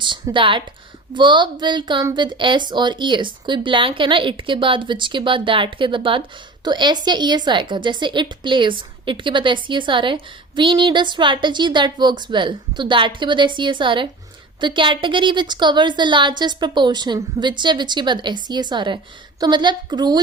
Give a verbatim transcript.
that verb will come with s और es. कोई blank है ना, it के बाद, which के बाद, that के बाद, तो s या es आएगा. जैसे it plays, it के बाद ses आ रहा है. We need a strategy that works well, तो that के बाद ses आ रहा है. The category which covers the largest proportion, which है, which के बाद ses आ रहा है. तो मतलब रूल